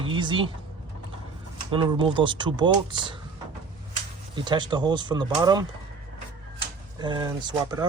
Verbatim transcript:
Easy. I'm going to remove those two bolts, detach the hose from the bottom, and swap it out.